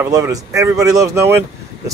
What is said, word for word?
I love it as everybody loves knowing